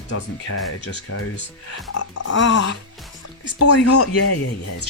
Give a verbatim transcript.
doesn't care. It just goes, ah, it's boiling hot. Yeah, yeah, yeah. It's